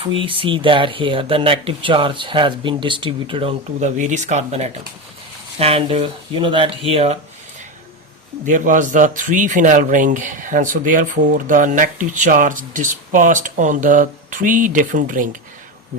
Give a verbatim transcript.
we see that here the negative charge has been distributed onto the various carbon atom, and uh, you know that here there was the three phenyl ring, and so therefore the negative charge dispersed on the three different ring.